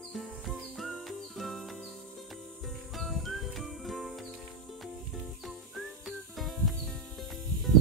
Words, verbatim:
(no speech)